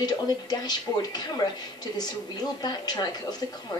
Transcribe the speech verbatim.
on a dashboard camera to the surreal backtrack of the car.